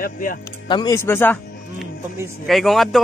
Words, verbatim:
Tamis ba sa? Hmm, tamis. Kay kung adto